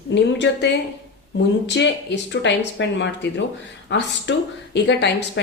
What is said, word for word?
ನಿಮ್ಮ ಜೊತೆ ಮುಂಚೆ ಎಷ್ಟು ಟೈಮ್ ಸ್ಪೆಂಡ್ ಮಾಡ್ತಿದ್ರು ಅಷ್ಟು ಈಗ ಟೈಮ್ ಸ್ಪೆಂಡ್